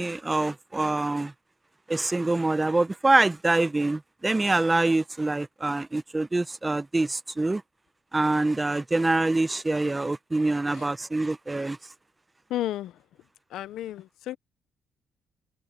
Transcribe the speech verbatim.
of uh, a single mother. But before I dive in, let me allow you to like uh, introduce uh, this too, and uh, generally share your opinion about single parents. Hmm. I mean, single